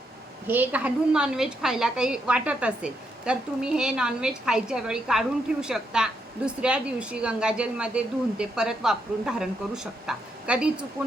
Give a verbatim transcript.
हे घालून नॉनव्हेज खायला काही वाटत असेल तर तुम्ही हे नॉनव्हेज खायच्या वेळी काढून ठेवू शकता. दुसऱ्या दिवशी गंगाजलमध्ये धुवून ते परत वापरून धारण करू शकता. कधी चुकून